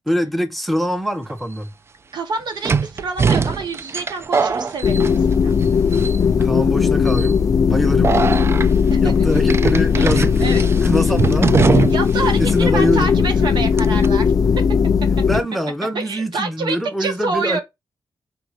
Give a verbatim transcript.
Böyle direkt sıralaman var mı kafanda? Kafamda direkt bir sıralama yok ama yüz yüzeyken konuşuruz, severim. Kaan boşuna kahvem. Bayılırım. Yaptığı hareketleri birazcık evet. kınasam da. Yaptığı hareketleri ben takip etmemeye karar ver. Ben de abi. Ben müziği için dinliyorum. O yüzden soğuyor.